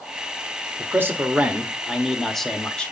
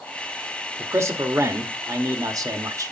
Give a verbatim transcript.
For Christopher Wren, I need not say much.